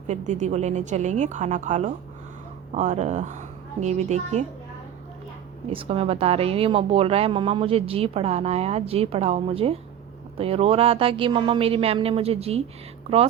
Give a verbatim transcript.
फिर दीदी को लेने चलेंगे, खाना खा लो। और ये भी देखिए, इसको मैं बता रही हूँ, ये मैं बोल रहा है मम्मा मुझे जी पढ़ाना है, आज जी पढ़ाओ मुझे। तो ये रो रहा था कि मम्मा मेरी मैम ने मुझे जी क्रॉस